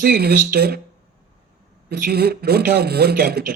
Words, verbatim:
the investor if you don't have more capital.